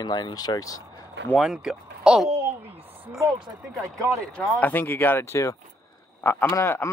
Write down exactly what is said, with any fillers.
Lightning strikes. One go. Oh! Holy smokes! I think I got it, Josh. I think you got it too. I I'm gonna. I'm